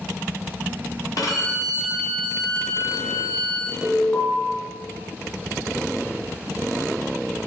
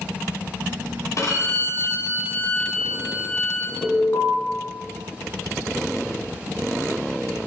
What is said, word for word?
(no speech)